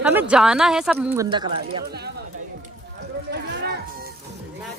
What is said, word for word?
हमें जाना है, सब मुंह गंदा करा दिया।